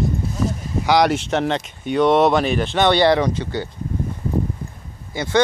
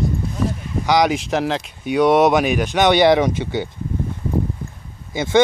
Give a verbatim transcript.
Hál' Istennek, jó van édes, nehogy elrontjuk őt. Én föl